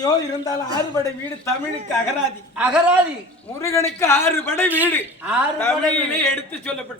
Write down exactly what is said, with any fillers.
இருந்தாலும் ஆறுபடை வீடு தமிழுக்கு அகராதி அகராதி முருகனுக்கு ஆறுபடை வீடு தமிழிலே எடுத்து சொல்லப்பட்ட